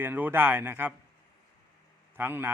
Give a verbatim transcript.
เรียนรู้ได้นะครับทั้ง